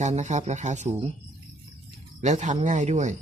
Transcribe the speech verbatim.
กันนะครับราคาสูงแล้วทำง่ายด้วย